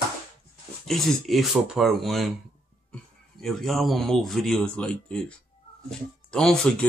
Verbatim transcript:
this is it for part one. If y'all want more videos like this, don't forget